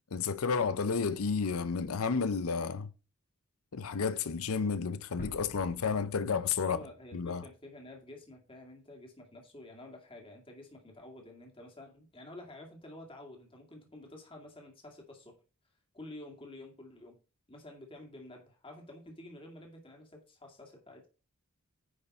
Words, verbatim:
الذاكرة العضلية دي من أهم ال- الحاجات في الجيم اللي بتخليك أصلا فعلا ترجع بسرعة. ايوه، هي الفكره ال- الفكره ان هي في جسمك، فاهم؟ انت جسمك نفسه، يعني اقول لك حاجه، انت جسمك متعود ان انت مثلا، يعني اقول لك حاجة، عارف انت اللي هو تعود، انت ممكن تكون بتصحى مثلا الساعه ستة الصبح كل يوم كل يوم كل يوم، مثلا بتعمل بمنبه، عارف انت ممكن تيجي من غير منبه تلاقي نفسك تصحى الساعه ستة عادي.